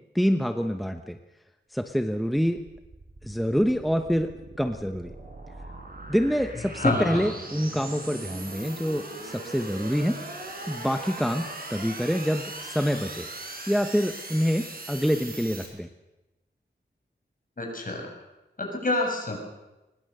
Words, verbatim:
तीन भागों में बांट दें, सबसे ज़रूरी, ज़रूरी और फिर कम ज़रूरी। दिन में सबसे पहले हाँ, उन कामों पर ध्यान दें जो सबसे ज़रूरी हैं, बाकी काम तभी करें जब समय बचे, या फिर उन्हें अगले दिन के लिए रख दें। अच्छा। अ, तो क्या सब